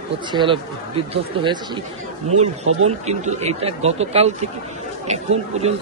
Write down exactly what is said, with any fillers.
হচ্ছে হলো বিধ্বস্ত হয়েছে। মূল ভবন কিন্তু এটা গতকাল থেকে এখন পর্যন্ত